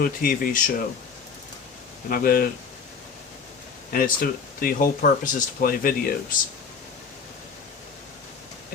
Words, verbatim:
a T V show, and I'm gonna, and it's to, the whole purpose is to play videos.